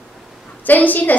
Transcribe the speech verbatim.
真心的